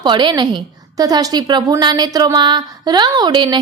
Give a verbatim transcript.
પડે નહીં તથા શ્રી પ્રભુના નેત્રોમાં રંગ ઉડે નહીં।